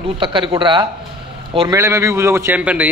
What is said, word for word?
दूध तक का रिकॉर्ड रहा और मेले में भी वो चैंपियन रही।